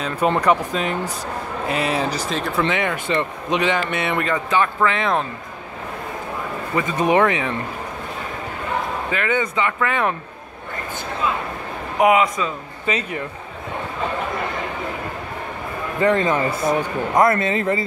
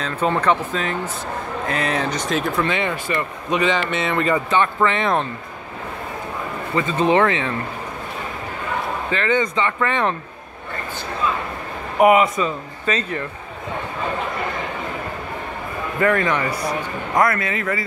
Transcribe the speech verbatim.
and film a couple things and just take it from there. So look at that, man. We got Doc Brown with the DeLorean. There it is, Doc Brown. Great shot. Awesome. Thank you. Very nice. That was cool. All right, man. Are you ready to